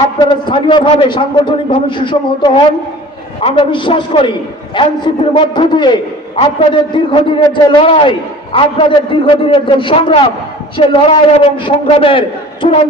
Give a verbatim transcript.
আপনারা স্থানীয়ভাবে সাংগঠনিকভাবে সুসংহত হন। আমরা বিশ্বাস করি এনসিপির মধ্য দিয়ে আপনাদের দীর্ঘদিনের যে লড়াই, আপনাদের দীর্ঘদিনের যে সংগ্রাম, সে লড়াই এবং সংগ্রামের চূড়ান্ত